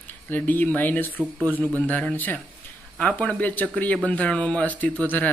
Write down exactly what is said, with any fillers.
એટલે D minus ફ્રુક્ટોઝનું બંધારણ છે. આ પણ બે ચક્રીય બંધારણોમાં અસ્તિત્વ ધરાવે